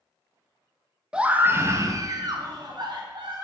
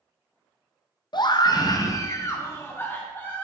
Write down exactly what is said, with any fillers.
(no speech)